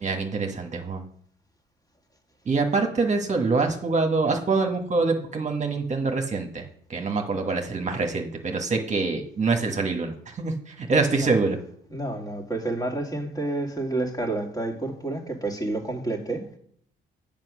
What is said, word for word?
Mira, qué interesante juego. Y aparte de eso, ¿lo has jugado? ¿Has jugado algún juego de Pokémon de Nintendo reciente? Que no me acuerdo cuál es el más reciente, pero sé que no es el Sol y Luna. Eso estoy No, seguro. no, no, pues el más reciente es el Escarlata y Púrpura, que pues sí lo completé.